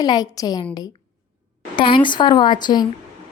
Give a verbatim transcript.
Like చేయండి. Thanks for watching.